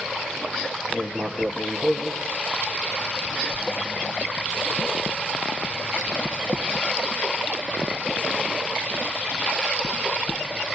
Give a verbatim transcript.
May makuha ng tubig.